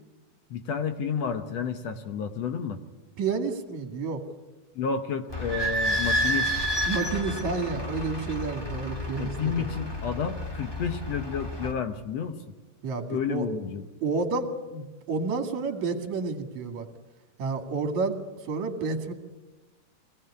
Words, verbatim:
Bir tane film vardı tren istasyonunda, hatırladın mı? Piyanist miydi? Yok. Yok yok, eee, makinist. Makinist, aynen öyle bir şeyler var. O Piyanist film evet. için adam kırk beş kilo, kilo, kilo vermiş, biliyor musun? Ya bir Öyle bir o oyuncu. o adam ondan sonra Batman'e gidiyor bak. Yani oradan sonra Batman